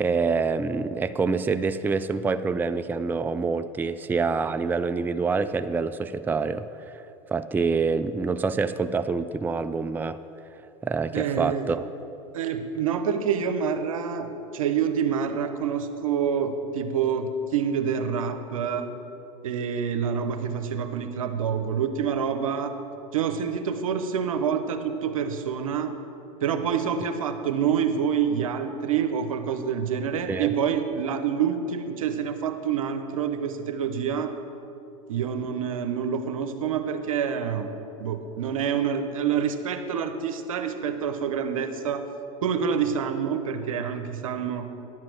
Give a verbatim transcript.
E, è come se descrivesse un po' i problemi che hanno molti, sia a livello individuale che a livello societario. Infatti, non so se hai ascoltato l'ultimo album eh, che ha fatto. Eh, eh, no, perché io Marra, cioè io di Marra conosco tipo King del Rap e la roba che faceva con i Club Dogo. L'ultima roba, cioè ho sentito forse una volta Tutto Persona, però poi so che ha fatto Noi, Voi, Gli Altri o qualcosa del genere, sì. E poi la, l'ultimo, cioè se ne ha fatto un altro di questa trilogia, io non, non lo conosco, ma perché boh, non è una, rispetto all'artista, rispetto alla sua grandezza, come quella di Salmo, perché anche Salmo